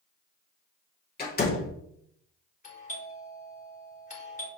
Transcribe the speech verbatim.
(no speech)